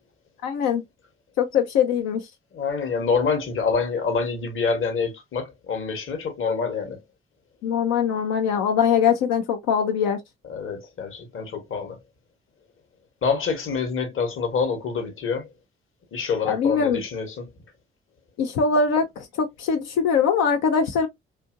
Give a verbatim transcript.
Aynen. Çok da bir şey değilmiş. Aynen yani normal çünkü Alanya, Alanya gibi bir yerde yani ev tutmak on beş lira çok normal yani. Normal normal ya. Alanya gerçekten çok pahalı bir yer. Evet gerçekten çok pahalı. Ne yapacaksın mezuniyetten sonra falan okulda bitiyor. İş Ya olarak falan ne bilmiyorum. düşünüyorsun? İş olarak çok bir şey düşünmüyorum ama arkadaşlarım